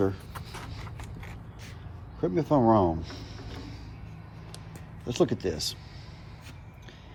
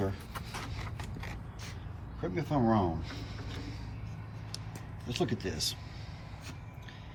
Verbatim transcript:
Correct me if I'm wrong. Let's look at this.